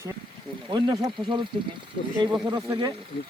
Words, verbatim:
অন্য সব ফসলের থেকে এই বছর থেকে